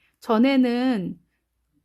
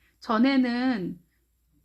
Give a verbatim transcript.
전에는